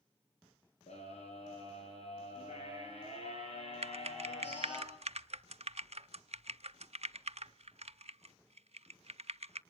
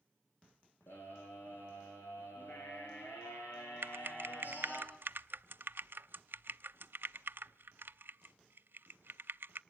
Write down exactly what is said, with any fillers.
(no speech)